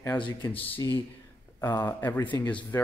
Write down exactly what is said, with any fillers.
As you can see, uh, everything is very